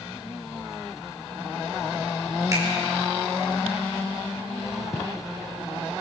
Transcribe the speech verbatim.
(no speech)